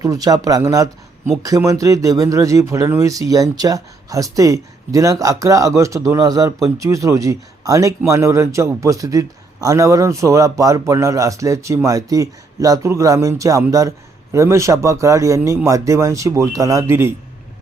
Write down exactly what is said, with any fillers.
लातूरच्या प्रांगणात मुख्यमंत्री देवेंद्रजी फडणवीस यांच्या हस्ते दिनांक अकरा ऑगस्ट दोन हजार पंचवीस रोजी अनेक मान्यवरांच्या उपस्थितीत अनावरण सोहळा पार पडणार असल्याची माहिती लातूर ग्रामीणचे आमदार रमेश आप्पा कराड यांनी माध्यमांशी बोलताना दिली।